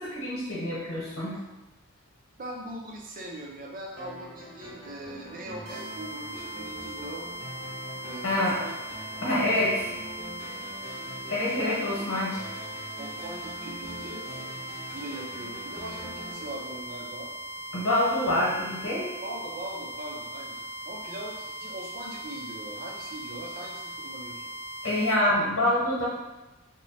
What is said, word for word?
Pirinç keki yapıyorsun? Ben bulgur hiç sevmiyorum ya. Ben abla bildiğin eee ne o ne? Bulgur pirinciydi o. Eee, Ha, ha, evet. Evet evet Osman'cığım. Osmanlı pirinci ile yapıyorum. Bir de başka bir hangisi vardı onun galiba? Ballı var bir de. Ballı ballı pardon aynen. Ama pilavın için Osmancık mı yediriyorlar? Hangisini yediriyorlar? Sen hangisini kullanıyorsun? E, ya ballı da